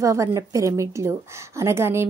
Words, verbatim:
వర్ణ పిరమిడ్లు అనగానే